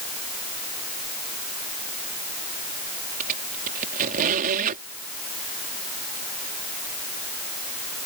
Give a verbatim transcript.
(no speech)